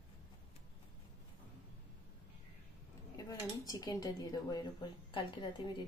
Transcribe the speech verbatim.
এবার আমি চিকেনটা দিয়ে দেবো এর উপরে, কালকে রাতে আমি